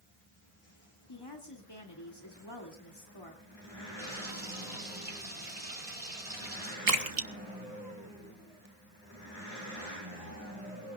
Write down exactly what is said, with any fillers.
He has his vanities as well as Miss Thorpe.